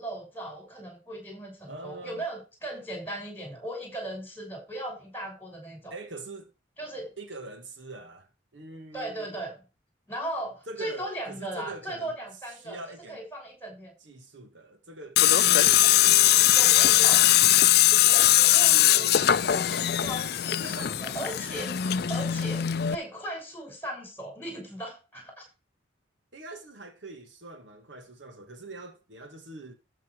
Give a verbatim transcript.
肉燥，我可能不一定会成功。嗯、有没有更简单一点的？我一个人吃的，不要一大锅的那种。哎、欸，可是就是一个人吃啊。嗯，对对对。然后最多两个啦，最多两三个，就是可以放一整天。技术的这个不能很。而且而且可以快速上手，你也知道。应该是还可以算蛮快速上手，可是你要你要就是